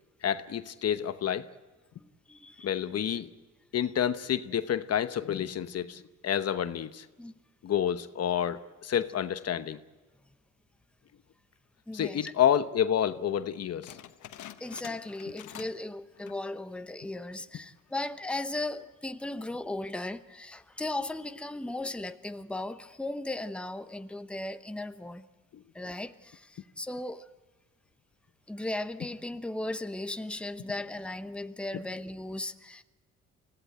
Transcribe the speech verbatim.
at each stage of life. Well, we in turn seek different kinds of relationships as our needs, goals, or self understanding. So Yes, it all evolve over the years. exactly. It will ev- evolve over the years. But as uh, people grow older, they often become more selective about whom they allow into their inner world, right? So gravitating towards relationships that align with their values,